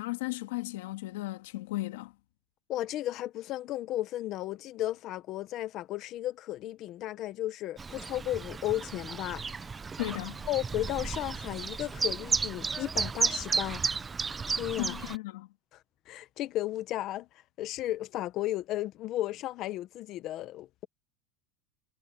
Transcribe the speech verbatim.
二三十块钱，我觉得挺贵的。哇，这个还不算更过分的。我记得法国在法国吃一个可丽饼，大概就是不超过五欧钱吧。对的。哦，回到上海，一个可丽饼一百八十八。天呀，天呐，这个物价是法国有，呃，不，上海有自己的